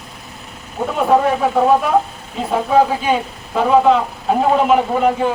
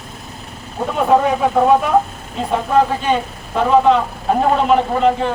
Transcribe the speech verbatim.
కుటుంబ సర్వే అయిపోయిన తర్వాత ఈ సంక్రాంతికి తర్వాత అన్ని కూడా మనకు ఇవ్వడానికి